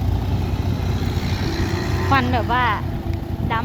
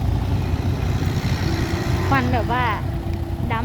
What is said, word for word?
ควันแบบว่า